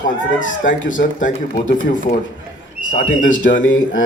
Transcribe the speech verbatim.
Confidence. Thank you, sir. Thank you, both of you, for starting this journey.